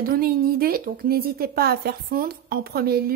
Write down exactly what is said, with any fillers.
donner une idée, donc n'hésitez pas à faire fondre en premier lieu